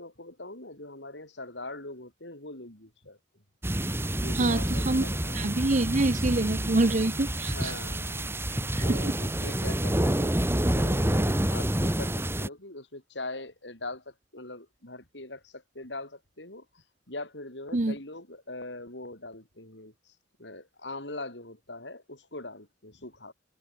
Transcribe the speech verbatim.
आपको बताऊँ ना, जो हमारे सरदार लोग होते हैं वो लोग यूज़ करते हैं। हाँ, तो हम अभी है ना, इसीलिए मैं बोल रही हूँ। हाँ, उसमें चाय डाल सक मतलब भर के रख सकते डाल सकते हो, या फिर जो है हम्म। कई लोग अ, वो डालते हैं, अ, आंवला जो होता है उसको डालते हैं सूखा।